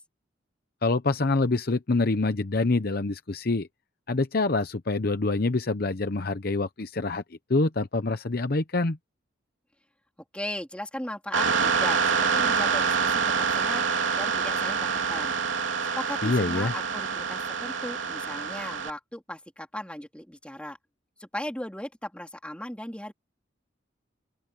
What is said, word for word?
Kalau pasangan lebih sulit menerima jeda nih dalam diskusi, ada cara supaya dua-duanya bisa belajar menghargai waktu istirahat itu tanpa merasa diabaikan. Oke, jelaskan manfaat jeda seperti menjaga diskusi tetap sehat dan tidak saling tertekan. Sepakati Iya soal ya. atur rutinitas tertentu, misalnya waktu pasti kapan lanjut li- bicara, supaya dua-duanya tetap merasa aman dan dihargai.